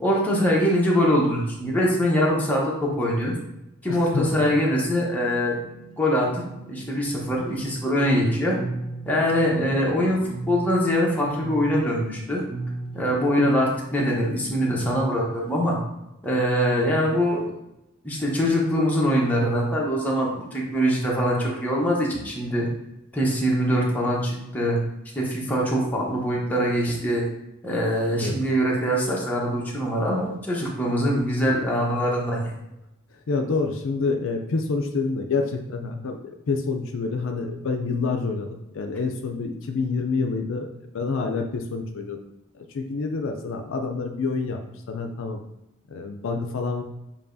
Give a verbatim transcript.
Orta sahaya gelince gol olduğunu düşünüyor. Resmen yarım sahada top oynuyoruz. Kim orta sahaya gelirse e, gol atıp işte bir sıfır, iki sıfır öne geçiyor. Yani e, oyun futboldan ziyade farklı bir oyuna dönmüştü. E, bu oyuna da artık ne denir ismini de sana bırakıyorum ama e, yani bu işte çocukluğumuzun oyunlarından. Tabii o zaman bu teknolojide falan çok iyi olmaz için şimdi PES yirmi dört falan çıktı. İşte FIFA çok farklı boyutlara geçti. Ee, Evet. şimdiye göre kıyaslarsak bu üç numara ama çocukluğumuzun güzel anılarından yani. Ya doğru. Şimdi e, PES on üç dediğimde gerçekten kankam, PES on üçü böyle hani ben yıllarca oynadım. Yani en son bir iki bin yirmi yılıydı. Ben hala PES on üç oynuyordum. Yani çünkü niye dersen adamlar bir oyun yapmışlar. Hani tamam, e, bug'ı falan